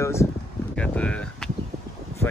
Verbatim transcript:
Got the